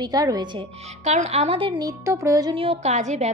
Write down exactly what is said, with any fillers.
ভূমিকা রয়েছে, কারণ আমাদের নিত্য প্রয়োজনীয় কাজে